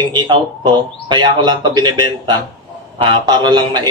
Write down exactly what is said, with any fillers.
i-out to, kaya ako lang to binibenta uh, para lang ma